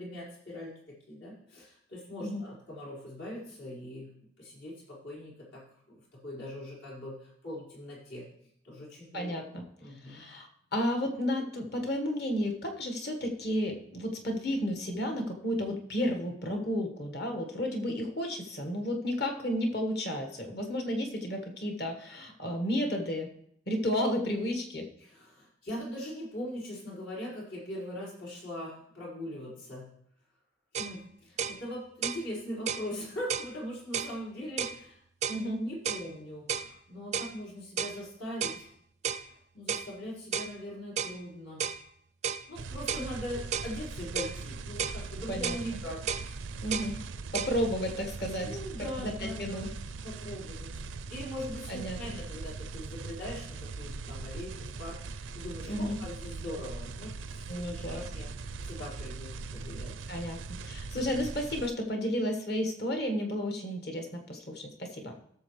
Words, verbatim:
Дымят спиральки такие, да? То есть можно Мгм. от комаров избавиться и посидеть спокойненько так, в такой даже уже как бы полутемноте. Тоже очень Понятно. приятно. Мгм. А вот на т по твоему мнению, как же всё-таки вот сподвигнуть себя на какую-то вот первую прогулку, да? Вот вроде бы и хочется, но вот никак не получается. Возможно, есть у тебя какие-то, а, методы, ритуалы, привычки? Я вот даже не помню, честно говоря, как я первый раз пошла прогуливаться. Хм, это вот интересный вопрос, потому что на самом деле, ну, Мгм. не помню. Ну, а как можно себя заставить? Ну, заставлять себя, наверное, трудно. Ну, просто надо одеться и пойти. Ну, вот так, по-другому Понятно. никак. Мгм. Попробовать, так сказать, Ну хоть да, на пять да, да, минут. попробовать. Или, может быть, Понятно. случайно когда-то ты забредаешь на какую-то там аллейку, в парк и думаешь: "О, Мгм. как здесь здорово! Вот Ну да. сейчас я сюда пойду погулять". Понятно. Слушай, ну спасибо, что поделилась своей историей. Мне было очень интересно послушать. Спасибо.